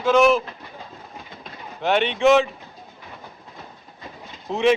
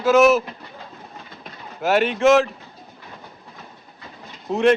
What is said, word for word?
ਕਰੋ very good ਪੂਰੇ